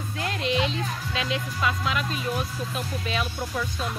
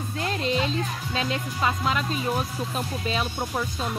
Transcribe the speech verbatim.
ver eles, né, nesse espaço maravilhoso que o Campo Belo proporcionou.